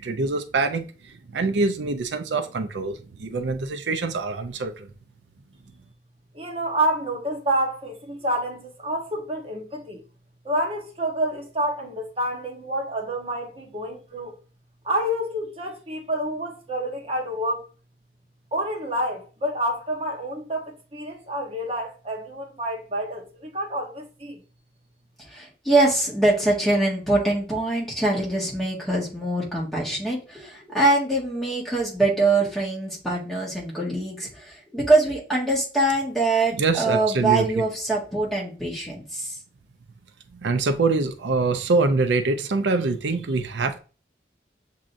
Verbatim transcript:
It reduces panic and gives me the sense of control, even when the situations are uncertain. You know, I've noticed that facing challenges also build empathy. When you struggle, you start understanding what other might be going through. I used to judge people who were struggling at work or in life, but after my own tough experience, I realized everyone fight battles we can't always see. Yes, that's such an important point. Challenges make us more compassionate and they make us better friends, partners, and colleagues because we understand that Yes, uh, value absolutely. of support and patience. And support is uh, so underrated. Sometimes I think we have